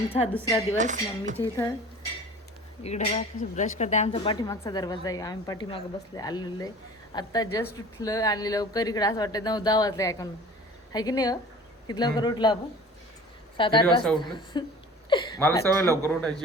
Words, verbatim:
आमचा दुसरा दिवस मम्मीच्या इथं इकडे ब्रश करते. आमचा पाठीमागचा दरवाजा आहे, आम्ही पाठीमागं बसले आलेलो आहे. आत्ता जस्ट उठलं आणि लवकर इकडे असं वाटतं नऊ दहा वाजले ऐकून आहे की नाही. हो किती लवकर उठलं आपण? सात आठ वाजता उठलं. मला सवय लवकर उठायची.